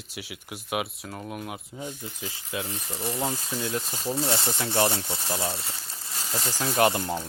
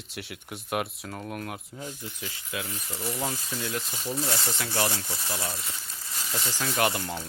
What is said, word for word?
çeşit, qızlar üçün, oğlanlar üçün hər cür çeşidlərimiz var. Oğlan üçün elə çox olmur, əsasən qadın koftalarıdır. Əsasən qadın malını